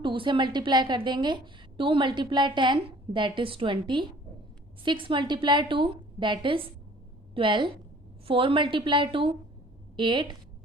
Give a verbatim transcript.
to से multiply कर देंगे, to multiply ten that is twenty, six multiply two that is twelve, four multiply two eight,